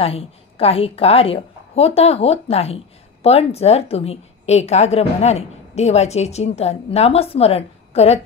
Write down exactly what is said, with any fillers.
नाही, काही कार्य होता होत नाही. पण जर तुम्ही एकाग्र मनाने देवाचे चिंतन नामस्मरण करत